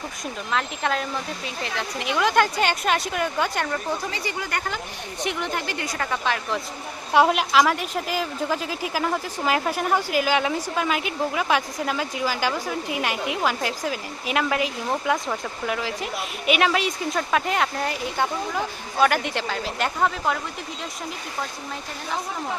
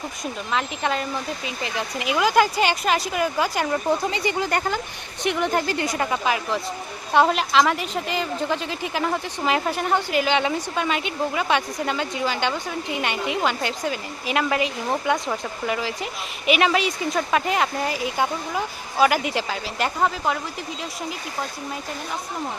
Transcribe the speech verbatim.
খুব সুন্দর মাল্টি কালারের মধ্যে প্রিন্ট পেয়ে যাচ্ছেন। এগুলো থাকছে একশো আশি করে গজ, আর আমরা প্রথমে যেগুলো দেখালাম সেগুলো থাকবে দুইশো টাকা পার গজ। তাহলে আমাদের সাথে যোগাযোগের ঠিকানা হচ্ছে Sumaiya fashion house, railway আলামী super market, Bogura. পাঁচের number zero one double seven three nine three one five seven nine. এই নাম্বারে ইমো প্লাস হোয়াটসঅ্যাপ খোলা রয়েছে। এই নাম্বারে স্ক্রিনশট পাঠিয়ে আপনারা এই কাপড়গুলো অর্ডার দিতে পারবেন। দেখা হবে পরবর্তী ভিডিওর সঙ্গে। Keep watching my channel. আসসালামু আলাইকুম।